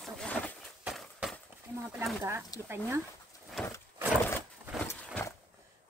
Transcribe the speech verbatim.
So, yung mga palangga, kita nyo.